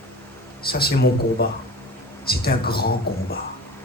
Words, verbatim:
Ça, c'est mon combat. C'est un grand combat.